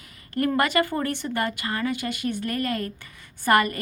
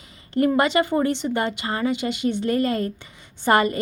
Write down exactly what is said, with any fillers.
लिंबाच्या फोडीसुद्धा छान अशा शिजलेल्या आहेत. साल